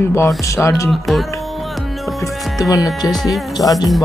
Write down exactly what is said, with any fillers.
Bat charging port. Fifth one వచ్చేసి charging